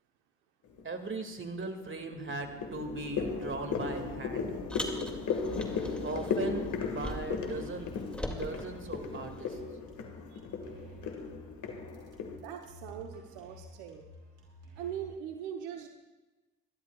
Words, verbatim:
Every single frame had to be drawn by hand, often by dozen, dozens of artists. That sounds exhausting. I mean, even just